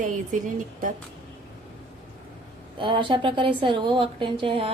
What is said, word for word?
ते इझिली निघतात. तर अशा प्रकारे सर्व वाकट्यांच्या ह्या